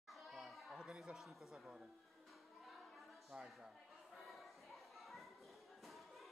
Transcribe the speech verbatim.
Vai, organiza as tintas agora. Vai já.